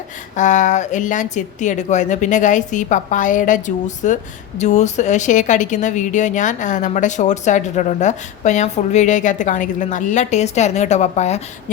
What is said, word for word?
എല്ലാം ചെത്തിയെടുക്കുമായിരുന്നു. പിന്നെ ഗൈസ് ഈ പപ്പായയുടെ ജ്യൂസ് ജ്യൂസ് ഷേക്ക് അടിക്കുന്ന വീഡിയോ ഞാൻ നമ്മുടെ ഷോർട്സ് ആയിട്ട് ഇട്ടിട്ടുണ്ട്. അപ്പോൾ ഞാൻ ഫുൾ വീഡിയോയ്ക്കകത്ത് കാണിക്കുന്നില്ല. നല്ല ടേസ്റ്റ് ആയിരുന്നു കേട്ടോ പപ്പായ.